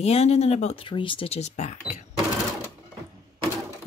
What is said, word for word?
and then about three stitches back.